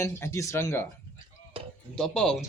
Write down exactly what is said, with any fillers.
And this Rangga. Untuk apa?